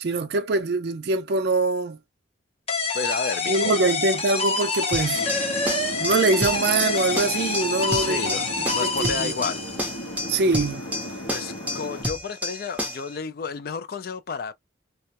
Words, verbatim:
sino que pues de, de un tiempo no, Pues a ver, uno Vico. volvió a intentar algo porque pues uno le dice a un man o algo así y uno no Sí, le, no responde da igual. sí, Pues co- yo por experiencia, yo le digo, el mejor consejo para